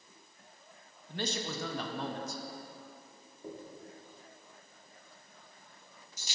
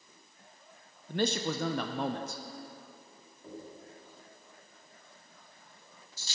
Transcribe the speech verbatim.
The mischief was done in a moment.